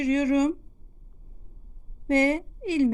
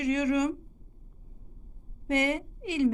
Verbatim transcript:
Ve ilmek